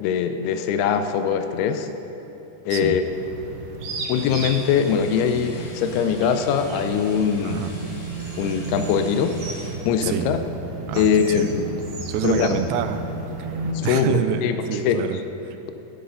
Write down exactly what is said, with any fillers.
de, de ese gran foco de estrés. Eh, sí. Últimamente, bueno, aquí hay, cerca de mi casa, hay un, un campo de tiro, muy cerca. Sí. Ah, eh, sí. Eso es una gran ventaja. Sí, porque